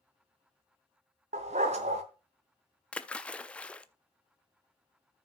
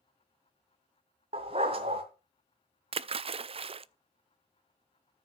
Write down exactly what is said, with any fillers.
(no speech)